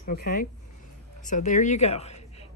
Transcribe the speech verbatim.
Okay, so there you go.